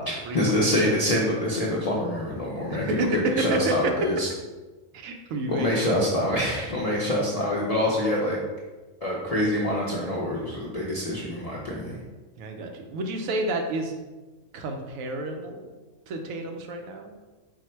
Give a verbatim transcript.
Because they say they say they say the plumber no more, man. People get their shots out with this. We'll make shots now. We'll make shots now. But also, you have like a crazy amount of turnovers, which is the biggest issue in my opinion. I got you. Would you say that is comparable to Tatum's right now?